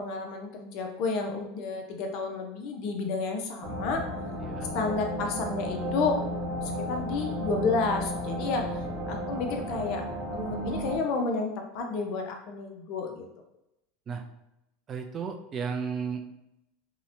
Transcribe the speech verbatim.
Pengalaman kerjaku yang udah tiga tahun lebih di bidang yang sama, Iya. standar pasarnya itu sekitar di dua belas. Jadi ya aku mikir kayak, mmm, ini kayaknya momen yang tepat deh buat aku nego gitu. Nah, eee, itu yang